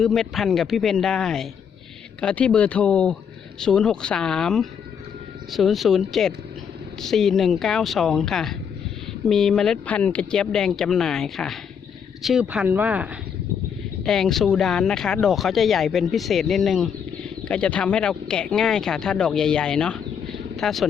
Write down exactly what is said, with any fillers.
ซื้อเม็ดพันธุ์กับพี่เพนได้ก็ที่เบอร์โทรศูนย์ หก สาม ศูนย์ ศูนย์ เจ็ด สี่ หนึ่ง เก้า สองค่ะมีเมล็ดพันธุ์กระเจี๊ยบแดงจำหน่ายค่ะชื่อพันธุ์ว่าแดงซูดานนะคะดอกเขาจะใหญ่เป็นพิเศษนิดนึงก็จะทำให้เราแกะง่ายค่ะถ้าดอกใหญ่ๆเนาะถ้าสน